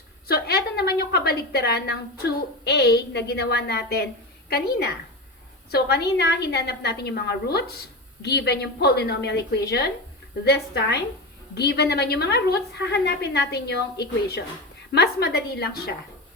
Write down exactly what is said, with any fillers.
So, eto naman yung kabaligtaran ng two A na ginawa natin kanina. So, kanina, hinanap natin yung mga roots, given yung polynomial equation. This time, given naman yung mga roots, hahanapin natin yung equation. Mas madali lang siya.